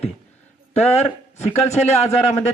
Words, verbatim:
तर sickle sale या आजारामध्ये